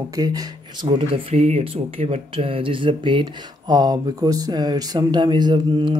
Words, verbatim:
okay, let's go to the free, it's okay, but uh, this is a paid uh, because uh, sometimes is a um,